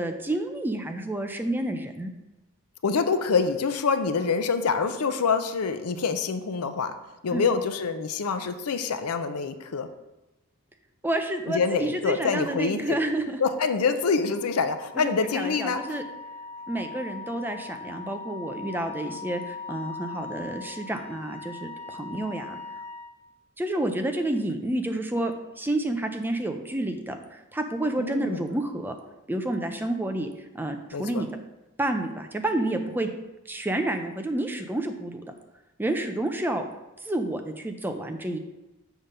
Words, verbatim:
的经历，还是说身边的人？我觉得都可以。就是说你的人生，假如就说是一片星空的话，有没有就是你希望是最闪亮的那一颗？我是我自己是最闪亮的那一颗。那你觉得自己是最闪亮？那你的经历呢？就是每个人都在闪亮，包括我遇到的一些嗯很好的师长啊，就是朋友呀。就是我觉得这个隐喻就是说星星它之间是有距离的，它不会说真的融合。比如说我们在生活里呃除了你的伴侣吧，其实伴侣也不会全然融合，就你始终是孤独的，人始终是要自我的去走完这一